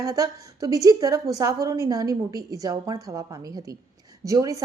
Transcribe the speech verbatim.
હતા તો બીજી તરફ મુસાફરોની નાની મોટી ઈજાઓ પણ થવા પામી હતી, જેઓની